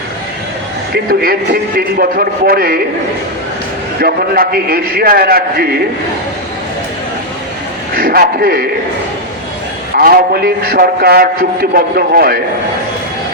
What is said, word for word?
কিন্তু এর ঠিক তিন বছর পরে যখন নাকি এশিয়া এনার্জি সাথে আওয়ামী লীগ সরকার চুক্তিবদ্ধ হয়,